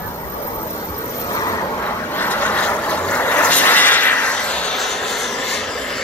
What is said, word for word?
(no speech)